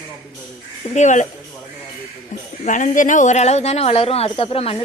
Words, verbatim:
இப்படியே வள வளர்ந்துன்னா ஓரளவு தானே வளரும். அதுக்கப்புறம் மண்ணு